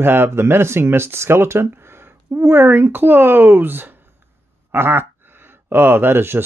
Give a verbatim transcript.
We have the Menacing Mist skeleton wearing clothes. Haha. Oh, that is just